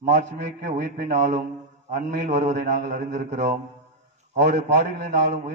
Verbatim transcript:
மாட்சிமிக்க உயிர்ப்பினாலும் அண்மையில் வருவதை நாங்கள் அறிந்திருக்கிறோம். அவருடைய பாடுகளினாலும்